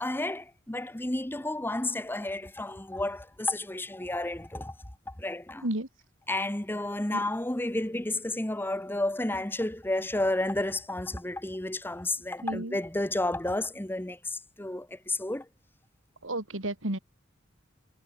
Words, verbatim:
ahead, but we need to go one step ahead from what the situation we are into right now. Yes. And uh, now we will be discussing about the financial pressure and the responsibility which comes when, Okay. with the job loss in the next uh, episode. Okay, definitely.